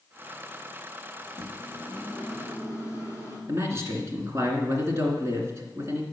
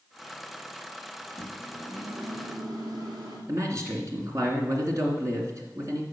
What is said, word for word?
The magistrate inquired whether the dog lived, with any